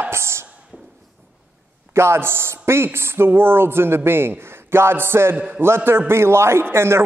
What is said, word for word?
God speaks the worlds into being. God said, let there be light, and there